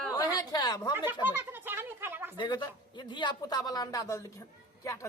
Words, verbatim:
ओहे खाब हम नहीं खाब देखो तो ये धिया पुता वाला अंडा दल क्या